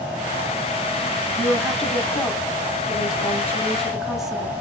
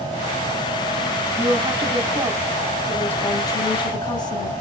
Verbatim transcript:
You will have to be a clerk. It is going to lead to the consulate.